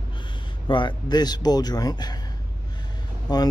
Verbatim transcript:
Right, this ball joint, I'm